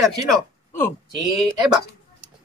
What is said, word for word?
Sino? Hmm, si Eva.